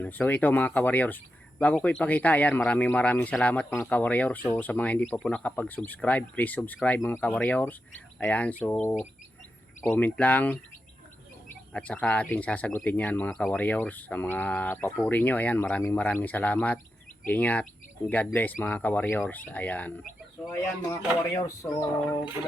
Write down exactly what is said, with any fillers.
So ito mga ka-warriors, bago ko ipakita, ayan, maraming maraming salamat mga ka-warriors. So sa mga hindi pa po nakapag-subscribe, please subscribe mga ka-warriors. Ayan, so comment lang at saka ating sasagutin yan mga ka-warriors. Sa mga papuri nyo, ayan, maraming maraming salamat. Ingat, God bless mga ka-warriors. Ayan. So ayan mga ka-warriors, so